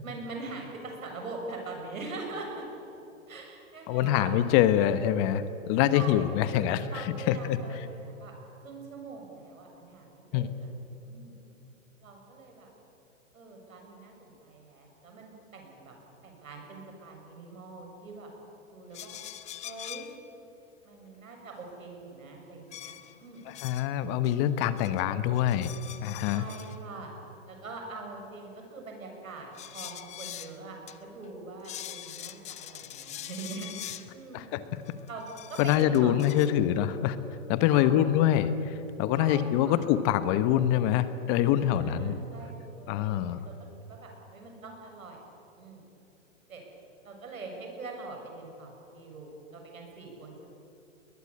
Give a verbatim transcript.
มันมันหายไปจากสารระบบค่ะตอนนี้ ก็อ๋อ คือมันหาไม่เจอใช่ไหม? น่าจะหิวนะอย่างงั้น ตอนนี้เราเปิดดูแบบครึ่งชั่วโมงแล้วอะ มันหาไม่เจอค่ะ อืม เราก็เลยแบบ เออ ร้านนี้น่าสนใจแฮะ แล้วมันแต่งแบบ แต่งร้านเป็นสไตล์ minimal ที่แบบดูแล้วแบบ เฮ้ย มันน่าจะโอเคอยู่นะ อะไรอย่างเงี้ย อืม อะฮะ อ้าว มีเรื่องการแต่งร้านด้วย อะฮะ ใช่ค่ะ แล้วก็เอาจริง ๆ ก็คือบรรยากาศพอคนเยอะอะ มันก็ดูว่า เออ น่าจะอร่อยนะ อะไรอย่างเงี้ย อืม เราก็ก็น่าจะดูน่าเชื่อถือเนาะ แล้วเป็นใชวัยรุ่นด้วย เราก็น่าจะคิดว่า ก็ถูกปากวัยรุ่นใช่ไหม? วัยรุ่นแถวนั้น อา ใช่ ถูก ออะไรอย่างเงี้ย า เราก็คิดว่าแบบ เฮ้ย มันต้องอร่อย อืม เสร็จ เราก็เลยให้เพื่อนเราอะไปยืนต่อคิว เราไปกัน สี่ คน